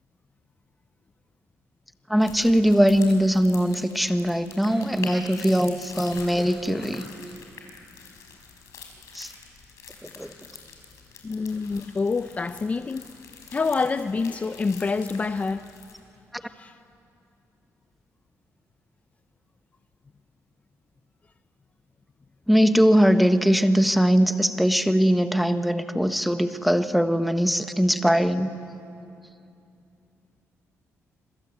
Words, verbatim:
I'm actually dividing into some non-fiction right now, a biography of uh, Marie Curie. Mm, oh, fascinating. I have always been so impressed by her. Me too, her dedication to science, especially in a time when it was so difficult for women, is inspiring.